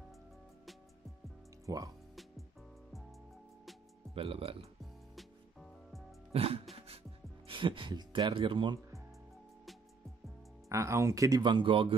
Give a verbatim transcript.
Wow. Bella bella. Il Terriermon ha, ha un che di Van Gogh